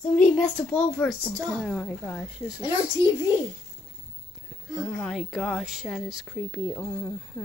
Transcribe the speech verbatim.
Somebody messed up all of our stuff. Oh my gosh, this is... And our T V. Oh my gosh, that is creepy. Oh.